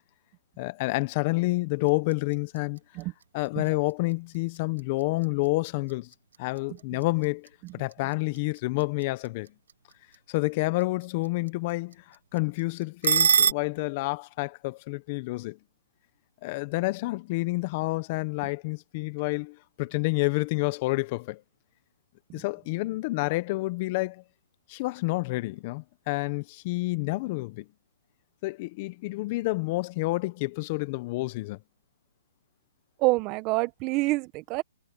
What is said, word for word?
uh, and, and suddenly the doorbell rings, and uh, when I open it, see some long lost uncles I've never met, but apparently he remembered me as a baby. So the camera would zoom into my confused face while the laugh track absolutely lose it. Uh, then I started cleaning the house and lighting speed while pretending everything was already perfect. So even the narrator would be like, he was not ready, you know, and he never will be. So it, it, it would be the most chaotic episode in the whole season. Oh my god, please, because